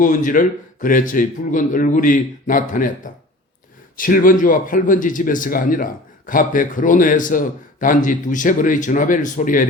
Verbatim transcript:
번지를 그레처의 붉은 얼굴이 나타냈다. 칠 번지와 팔 번지 집에서가 아니라 카페 크로노에서 단지 두세 번의 전화벨 소리에